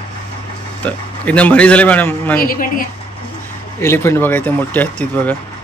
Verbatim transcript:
तर एकदम भारी झाले मॅडम. एलिफंट घ्या. एलिफंट बघा इथे मोठे हत्तीत बघा.